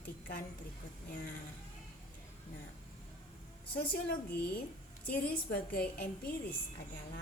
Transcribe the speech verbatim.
Perhatikan berikutnya. Nah, sosiologi ciri sebagai empiris adalah